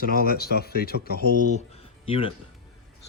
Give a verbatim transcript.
and all that stuff. They took the whole unit.